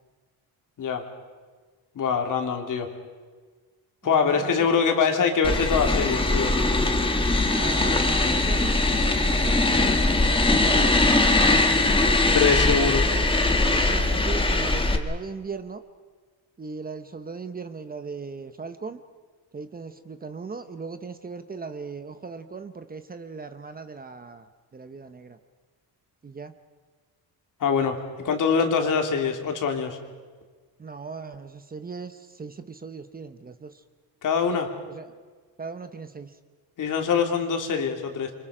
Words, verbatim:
Ya. Buah, random, tío. Buah, pero es que seguro que para esa hay que verse todas las series, tío. Tres seguro. La de invierno y la del Soldado de Invierno y la de Falcon, que ahí te explican uno, y luego tienes que verte la de Ojo de Halcón porque ahí sale la hermana de la, de la Viuda Negra. Y ya. Ah, bueno. ¿Y cuánto duran todas esas series? ¿Ocho años? No, esas series seis episodios tienen, las dos. ¿Cada una? O sea, cada una tiene seis. ¿Y son solo son dos series o tres?